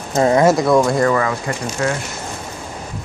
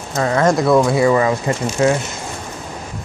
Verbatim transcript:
Uh, I had to go over here where I was catching fish.